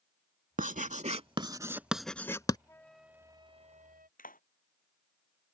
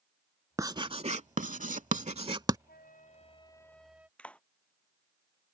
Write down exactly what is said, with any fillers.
(no speech)